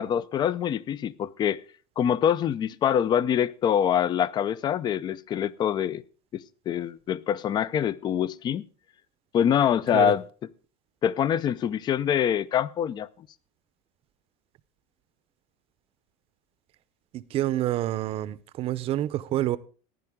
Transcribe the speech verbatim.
dos, pero es muy difícil porque como todos sus disparos van directo a la cabeza del esqueleto de este del personaje, de tu skin, pues no, o sea, te, te pones en su visión de campo y ya pues. ¿Y qué onda? Como eso, yo nunca jugué el